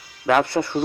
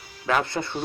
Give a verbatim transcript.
ব্যবসা শুরু